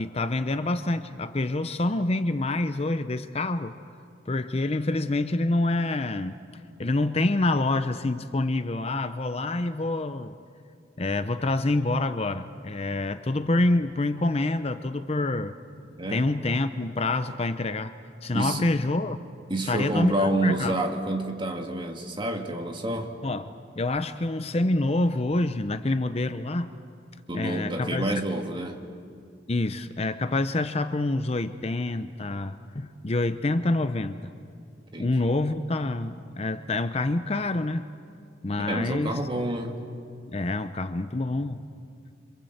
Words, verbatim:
E tá vendendo bastante. A Peugeot só não vende mais hoje desse carro porque ele, infelizmente, ele não é, ele não tem na loja assim disponível. Ah, vou lá e vou, é, vou trazer embora agora. É tudo por, por encomenda, tudo por é. tem um tempo, um prazo para entregar. Senão isso, a Peugeot e se for comprar um usado, quanto que tá mais ou menos? Você sabe? Tem uma noção? Ó, eu acho que um seminovo hoje, naquele modelo lá, do é, novo, daquele mais de... novo, né? Isso, é capaz de você achar por uns oitenta, de oitenta a noventa. Entendi. Um novo tá é, é um carrinho caro, né? Mas é, mas é um carro bom, né? É, é um carro muito bom.